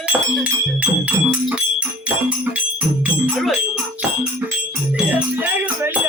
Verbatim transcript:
அழுவாதீங்கம்மா. வெளியே